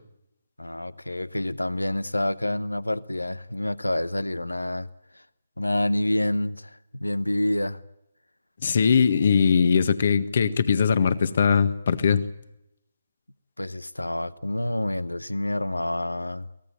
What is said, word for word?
Ah, ok, ok, yo también estaba acá en una partida y me acaba de salir una, una Dani bien, bien vivida. Sí, y eso qué, qué, qué piensas armarte esta partida. Pues estaba como viendo si me armaba.